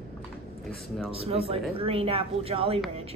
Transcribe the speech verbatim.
This smells. It smells like good. Green apple Jolly Rancher.